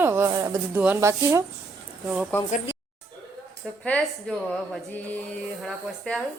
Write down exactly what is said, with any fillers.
હવે આ બધું ધોવાનું બાકી હો તો કામ કરી દઈએ. તો ફ્રેશ જો હજી હણા પહોંચતા આવે